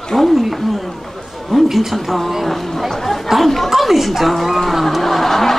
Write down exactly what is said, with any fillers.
너무 응, 너무 괜찮다. 나랑 똑같네 진짜.